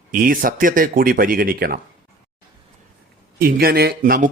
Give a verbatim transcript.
ഈ സത്യത്തെ കൂടി പരിഗണിക്കണം. ഇങ്ങനെ നമുക്ക്